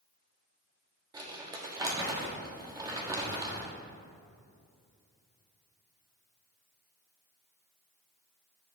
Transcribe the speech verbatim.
(no speech)